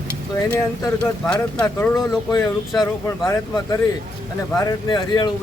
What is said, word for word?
તો એની અંતર્ગત ભારતના કરોડો લોકોએ વૃક્ષારોપણ ભારતમાં કરી અને ભારતને હરિયાળું